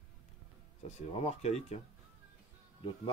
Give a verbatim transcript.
Ça, c'est vraiment archaïque. Hein. D'autres marques.